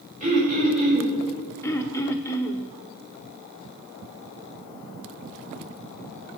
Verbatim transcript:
(no speech)